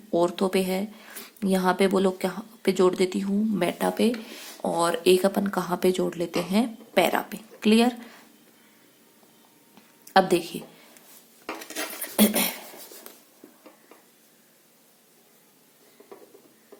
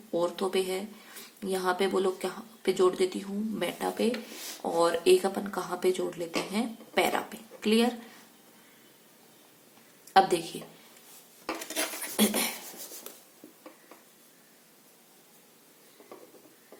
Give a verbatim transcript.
औरतों पे है। यहाँ पे बोलो कहाँ पे जोड़ देती हूँ, मेटा पे, और एक अपन कहाँ पे जोड़ लेते हैं, पैरा पे। क्लियर। अब देखिए